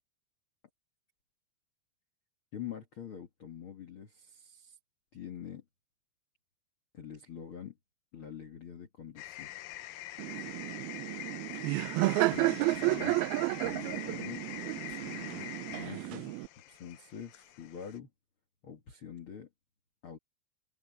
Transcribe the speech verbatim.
¿Qué marca de automóviles tiene el eslogan "La alegría de conducir"? Opción C, Subaru. Opción D, Audi.